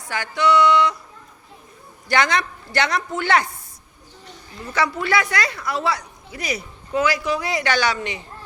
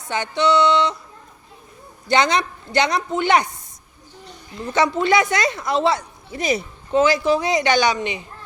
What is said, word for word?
Satu. Jangan jangan pulas. Bukan pulas eh. Awak ini korek-korek dalam ni.